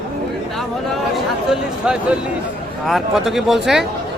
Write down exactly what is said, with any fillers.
দাম হলো সাতচল্লিশ ছয়চল্লিশ। আর কত কি বলছে?